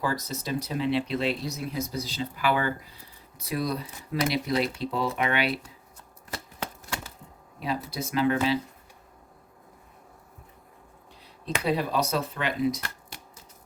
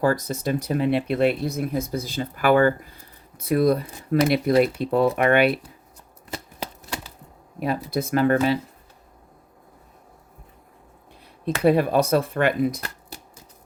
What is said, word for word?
court system to manipulate, using his position of power to manipulate people, all right? Yep, dismemberment. He could have also threatened